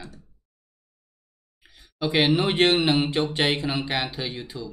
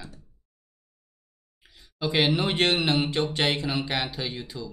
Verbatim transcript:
ok nuôi dương nâng chốt chay khăn ca thơ YouTube